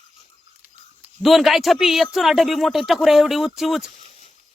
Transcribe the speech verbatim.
दोन गाय छपी, एक चुना डबी मोठे टकुऱ्या एवढी उचची उच.